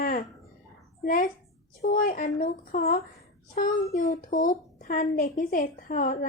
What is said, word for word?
และช่วยอนุเคราะห์ช่อง ยูทูบ ทันเด็กพิเศษถอด